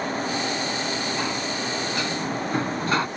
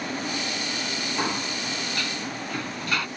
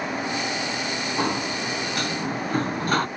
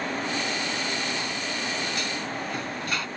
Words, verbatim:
(no speech)